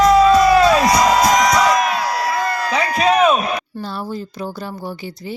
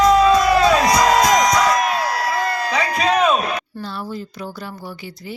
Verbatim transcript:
Thank you. ನಾವು ಈ ಪ್ರೋಗ್ರಾಮ್ಗೆ ಹೋಗಿದ್ವಿ.